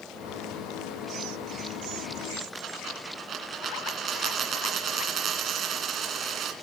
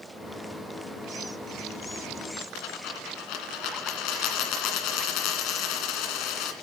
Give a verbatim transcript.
(no speech)